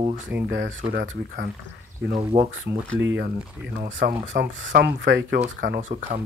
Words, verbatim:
holes in there so that we can, you know, walk smoothly. And you know, some some some vehicles can also come